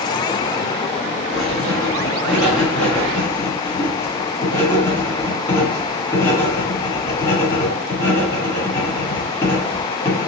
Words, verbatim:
(no speech)